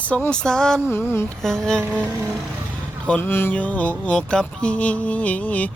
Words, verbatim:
สงสารเธอทนอยู่กับพี่